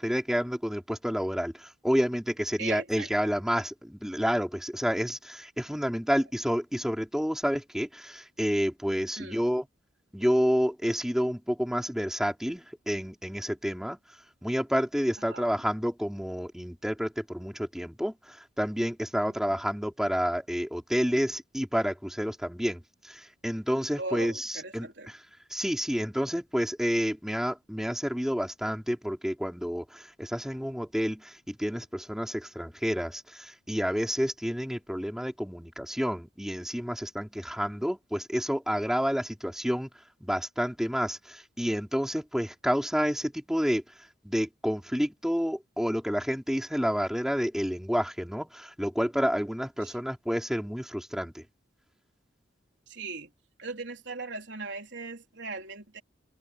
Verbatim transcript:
estaría quedando con el puesto laboral. Obviamente que sería el que habla más, claro, pues, o sea, es, es fundamental y, so- y sobre todo, ¿sabes qué? Eh, pues Mm, yo, yo he sido un poco más versátil en, en ese tema. Muy aparte de estar ajá, trabajando como intérprete por mucho tiempo, también he estado trabajando para eh, hoteles y para cruceros también. Entonces, oh, pues, en- interesante. sí, sí, entonces, pues, eh, me ha, me ha servido bastante porque cuando estás en un hotel y tienes personas extranjeras y a veces tienen el problema de comunicación y encima se están quejando, pues eso agrava la situación bastante más y entonces, pues, causa ese tipo de de conflicto o lo que la gente dice la barrera del lenguaje, ¿no? Lo cual para algunas personas puede ser muy frustrante. Sí, eso tienes toda la razón. A veces realmente